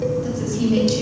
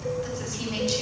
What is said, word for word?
That's his teammate too.